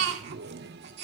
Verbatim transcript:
(no speech)